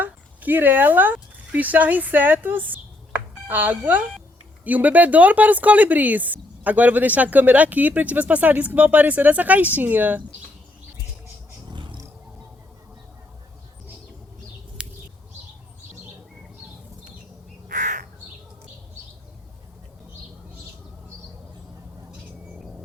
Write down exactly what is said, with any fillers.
quirela, pichar insetos, água e um bebedouro para os colibris. Agora eu vou deixar a câmera aqui para te ver os passarinhos que vão aparecer nessa caixinha.